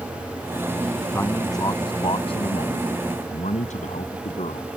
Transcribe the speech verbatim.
Diamond's lock is locked in. Running to the help of the girl.